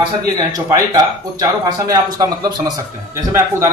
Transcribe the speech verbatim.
भाषा दिए गए हैं चौपाई का, वो चारों भाषा में आप उसका मतलब समझ सकते हैं। जैसे मैं आपको उदाहरण